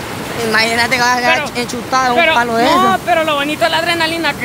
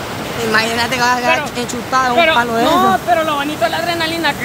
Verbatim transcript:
Imagínate que vas a quedar enchutado en un palo de eso. No, pero lo bonito es la adrenalina.